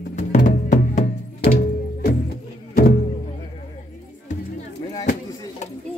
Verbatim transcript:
(no speech)